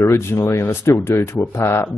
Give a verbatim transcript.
originally, and I still do to a part,